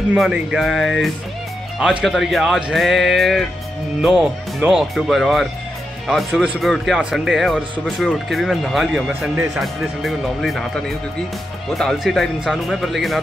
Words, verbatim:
Good morning guys. आज का तारीख आज है नौ नौ अक्टूबर और आज सुबह सुबह उठ के आज संडे है और सुबह सुबह उठ के भी मैं नहा लिया। मैं संडे सैटरडे संडे को नॉर्मली नहाता नहीं हूँ क्योंकि बहुत आलसी टाइप इंसान हूँ मैं, पर लेकिन